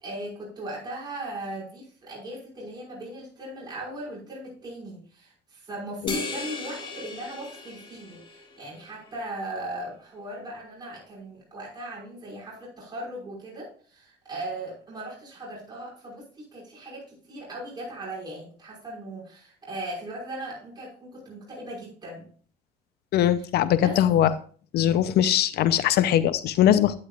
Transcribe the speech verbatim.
آه كنت وقتها دي في اجازه اللي هي ما بين الترم الاول والترم التاني. فالمفروض ده الوقت اللي انا بفصل فيه. يعني حتى حوار بقى ان انا كان وقتها عاملين زي حفله تخرج وكده. آه ما رحتش حضرتها. فبصي كانت في حاجات كتير قوي جت عليا، يعني كنت حاسه انه آه في الوقت ده انا ممكن اكون كنت مكتئبه جدا. مم. لا بجد بس هو ظروف مش مش احسن حاجه اصلا، مش مناسبه